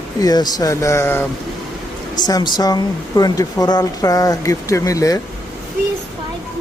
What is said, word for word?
يا سلام سامسونج twenty four ultra গিফটে মিলে